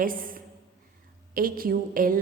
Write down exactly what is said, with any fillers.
S A Q L